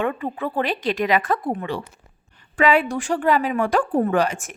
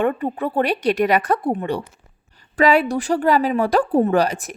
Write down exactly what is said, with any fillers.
বড় টুকরো করে কেটে রাখা কুমড়ো, প্রায় দুশো গ্রামের মতো কুমড়ো আছে।